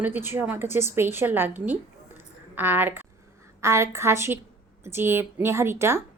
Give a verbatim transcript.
কোনো কিছু আমার কাছে স্পেশাল লাগেনি। আর আর খাসির যে নেহারিটা